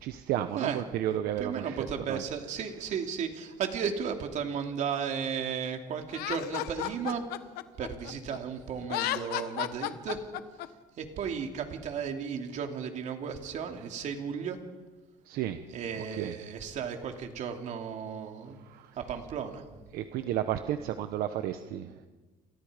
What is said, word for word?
ci stiamo, eh, no? Col periodo che avevamo. Più o meno potrebbe essere, sì, sì, sì. Addirittura potremmo andare qualche giorno prima per visitare un po' meglio Madrid e poi capitare lì il giorno dell'inaugurazione, il sei luglio, sì, e, okay. e stare qualche giorno a Pamplona. E quindi la partenza quando la faresti?